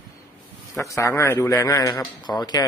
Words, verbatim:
รักษาง่ายดูแลง่ายนะครับขอแค่